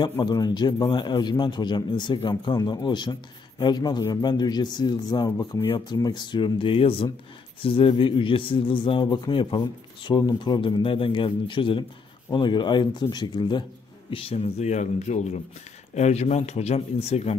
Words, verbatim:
Yapmadan önce bana Ercüment Hocam Instagram kanalından ulaşın. Ercüment Hocam ben de ücretsiz yıldızlama bakımı yaptırmak istiyorum diye yazın. Sizlere bir ücretsiz yıldızlama bakımı yapalım. Sorunun problemi nereden geldiğini çözelim. Ona göre ayrıntılı bir şekilde işleminize yardımcı olurum. Ercüment Hocam Instagram